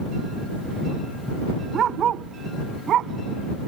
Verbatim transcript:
(no speech)